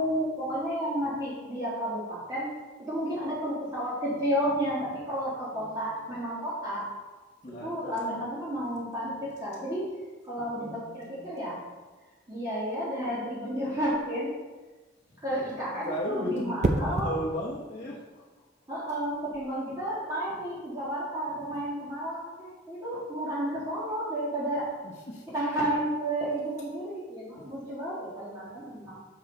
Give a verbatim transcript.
Pokoknya yang masih dia kabupaten, itu mungkin ada tuh pesawat kecilnya, tapi kalau ke kota, memang kota, itu landasannya memang transit kan. Jadi kalau kita pikir-pikir ya, biaya dari Banjarmasin ke I K N itu lebih mahal. Kalau ketimbang kita main di Jakarta atau main ke Malang, itu murahan ke sono daripada kita main ke itu sendiri. Ya lucu banget ya Kalimantan.